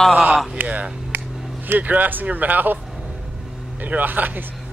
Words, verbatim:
Ah, uh, yeah. You get grass in your mouth and your eyes.